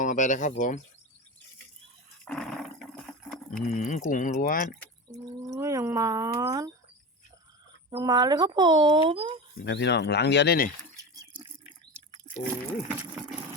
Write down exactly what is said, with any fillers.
ลงไปเลยครับผมอืมกุ้งล้วนโอ้ยยังมายังมาเลยครับผมแม่พี่น้องหลังเดียวนี่นี่โอ้ย